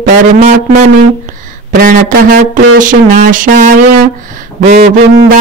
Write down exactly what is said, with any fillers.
परमात्मने प्रणतः क्लेशनाशाय गोविन्द